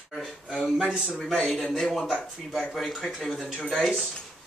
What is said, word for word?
Um, medicine we made, and they want that feedback very quickly within two days.